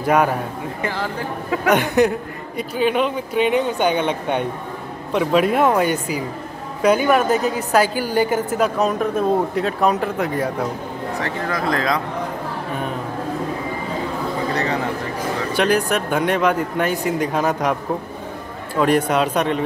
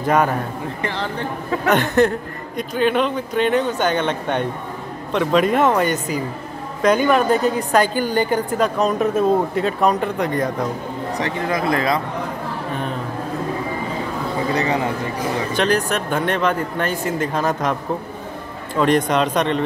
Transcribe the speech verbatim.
जा रहे हैं ये ट्रेनों में ट्रेनों में साइकिल लगता है, पर बढ़िया हुआ ये सीन। पहली बार देखे कि साइकिल लेकर सीधा काउंटर पे, वो टिकट काउंटर तक गया था वो। साइकिल रख लेगा, पकड़ेगा ना साइकिल। चलिए सर, धन्यवाद, इतना ही सीन दिखाना था आपको। और ये सहरसा रेलवे